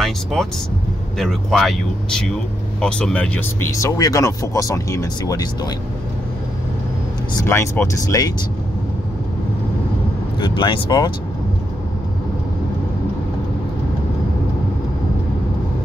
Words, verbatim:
blind spots, they require you to also merge your space. So we're going to focus on him and see what he's doing. His blind spot is late. Good blind spot.